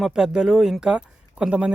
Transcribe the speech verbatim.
మా పెద్దలు ఇంకా కొంతమంది